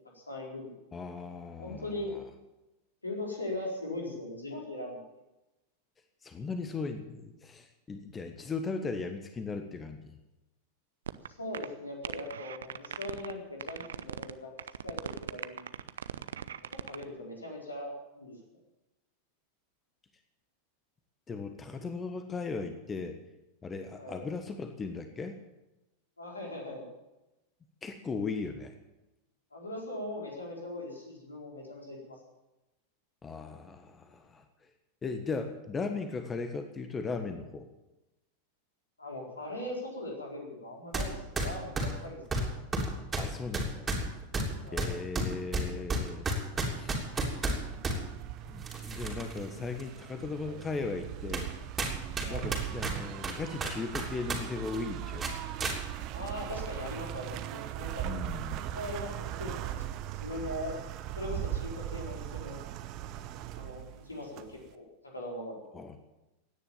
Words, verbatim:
たくさんいるんで、本当に流動性がすごいですよね、時期選ぶの。そんなにすごい、いじゃあ一度食べたらやみつきになるっていう感じ。そうですね、やっぱりあと、味噌煮なんて大好きなので、なんかしっかりとしたり食べるとめちゃめちゃいいですね。でも、高田馬場界隈って、あれ、あはい。油そばっていうんだっけ？あ、はいはいはい。結構多いよね。油そばもめちゃめちゃ多いですし、自分もめちゃめちゃ行きますね。ああ。え、じゃあ、ラーメンかカレーかっていうと、ラーメンの方。あ、もうカレー外で食べるとかあんまないですね。ラーメンばっかりですね。あ、そうなんだ。はい。えー、でもなんか最近高田馬場界隈って、なんか、あの、ガチ中華系の店が多いでしょ。ああ、確かにありますあります。なんか、実際はすごい、自分も、それこそ中華系の店も、あの、行きますよ、結構。高田馬場に。あ、